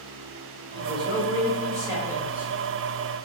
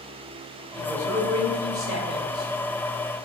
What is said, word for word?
Over seconds.